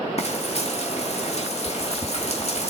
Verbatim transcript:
(no speech)